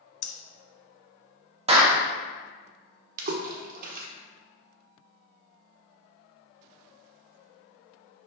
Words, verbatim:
(no speech)